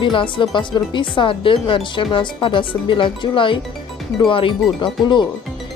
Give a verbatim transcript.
bila selepas berpisah dengan Shahnaz pada sembilan Juli dua ribu dua puluh.